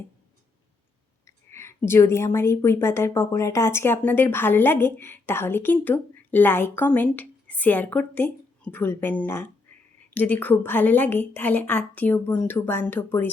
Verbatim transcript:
যদি আমার এই পুঁই পাতার পকোড়াটা আজকে আপনাদের ভালো লাগে তাহলে কিন্তু লাইক কমেন্ট শেয়ার করতে ভুলবেন না। যদি খুব ভালো লাগে তাহলে আত্মীয় বন্ধু বান্ধব পরিজন